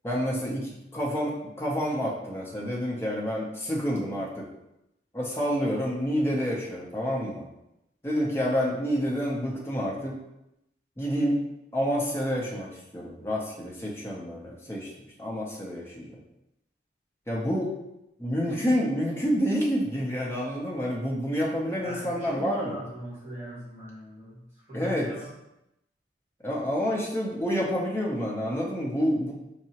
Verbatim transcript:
Ben mesela iki, kafam kafam baktı mesela. Dedim ki yani ben sıkıldım artık. Ve sallıyorum Niğde'de yaşıyorum, tamam mı? Dedim ki ya ben Niğde'den bıktım artık. Gideyim Amasya'da yaşamak istiyorum. Rastgele seçiyorum böyle. Seçtim işte Amasya'da yaşayacağım. Ya bu mümkün mümkün değil gibi yani, anladın mı? Hani bu, bunu yapabilen Yani insanlar var çok mı? rahatım Antalya'ya en azından yani böyle. Sıfır Evet. mesela. Ya ama işte o yapabiliyor bunu, hani anladın mı? Bu, bu